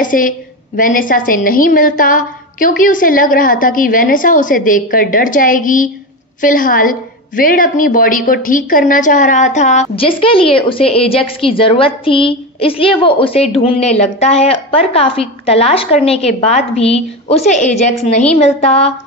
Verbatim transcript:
से वेनेसा से नहीं मिलता क्योंकि उसे लग रहा था कि वेनेसा उसे देखकर डर जाएगी। फिलहाल वेड अपनी बॉडी को ठीक करना चाह रहा था, जिसके लिए उसे एजेक्स की जरूरत थी, इसलिए वो उसे ढूंढने लगता है, पर काफी तलाश करने के बाद भी उसे एजेक्स नहीं मिलता।